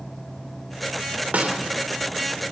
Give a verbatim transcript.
(no speech)